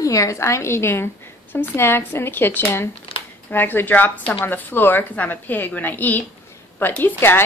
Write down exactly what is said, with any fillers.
Here is I'm eating some snacks in the kitchen. I've actually dropped some on the floor because I'm a pig when I eat. But these guys